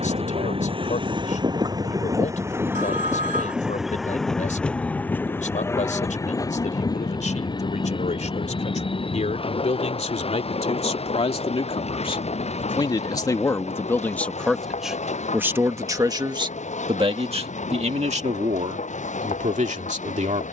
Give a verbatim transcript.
Once the Toms partnership could hear multiple products made for a midnight classic, it was not by such means that he would have achieved the regeneration of his country. Here, in buildings whose magnitude surprised the newcomers, acquainted as they were with the buildings of Carthage, were stored the treasures, the baggage, the ammunition of war, and the provisions of the army.